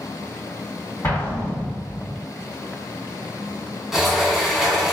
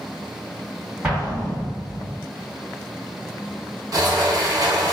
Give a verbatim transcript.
(no speech)